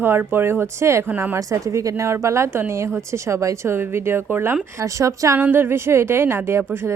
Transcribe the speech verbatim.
হওয়ার পরে হচ্ছে এখন আমার সার্টিফিকেট নেওয়ার পালা। তো নিয়ে হচ্ছে সবাই ছবি ভিডিও করলাম। আর সবচেয়ে আনন্দের বিষয় এটাই, নাদিয়া আপুর সাথে